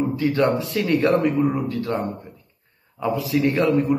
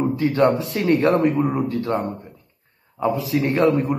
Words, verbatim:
di Trump, Senegal may gulo di Trump. Apa Senegal may gulo